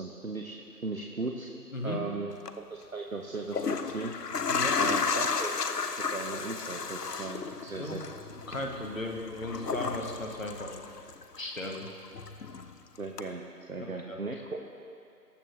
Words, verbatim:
Finde ich, finde ich gut. Mhm. Ähm, das kann ich auch sehr respektieren. Sehr, sehr Kein Problem. Wenn du Fragen hast, kannst du einfach stellen. Sehr gerne, sehr gerne. Ja. Nee, cool.